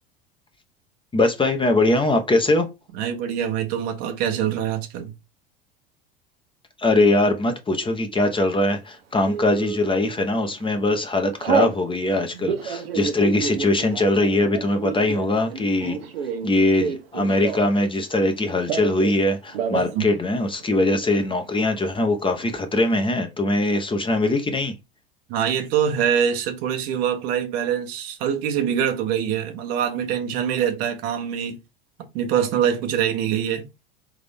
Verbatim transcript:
बस भाई मैं बढ़िया हूँ। आप कैसे हो? भाई बढ़िया भाई। तुम बताओ क्या चल रहा है आजकल। अरे यार मत पूछो कि क्या चल रहा है। कामकाजी जो लाइफ है ना उसमें बस हालत खराब हो गई है आजकल। जिस तरह की सिचुएशन चल रही है अभी तुम्हें पता ही होगा कि ये अमेरिका में जिस तरह की हलचल हुई है मार्केट में, उसकी वजह से नौकरियां जो हैं वो काफी खतरे में हैं। तुम्हें सूचना मिली कि नहीं? हाँ ये तो है। इससे थोड़ी सी वर्क लाइफ बैलेंस हल्की सी बिगड़ तो गई है। मतलब आदमी टेंशन में ही रहता है काम में। अपनी पर्सनल लाइफ कुछ रह ही नहीं गई है।